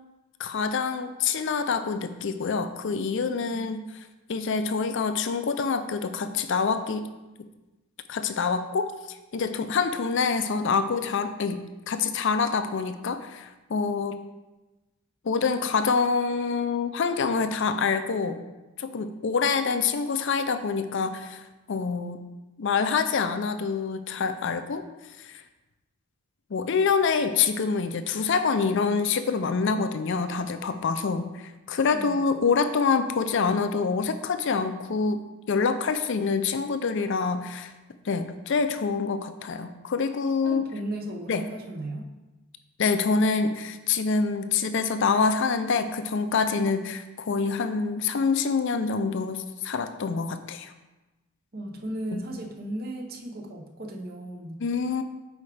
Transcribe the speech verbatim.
가장 친하다고 느끼고요. 그 이유는 이제 저희가 중고등학교도 같이 나왔기, 같이 나왔고, 이제 동, 한 동네에서 나고 자, 에, 같이 자라다 보니까, 어, 모든 가정 환경을 다 알고 조금 오래된 친구 사이다 보니까, 어, 말하지 않아도 잘 알고, 뭐, 일 년에 지금은 이제 두세 번 이런 식으로 만나거든요. 다들 바빠서. 그래도 오랫동안 보지 않아도 어색하지 않고 연락할 수 있는 친구들이라, 네, 제일 좋은 것 같아요. 한 그리고, 동네에서 오래 네, 사셨나요? 네, 저는 지금 집에서 나와 사는데 그 전까지는 거의 한 삼십 년 정도 살았던 것 같아요. 와, 저는 사실 동네 친구가 없거든요. 음,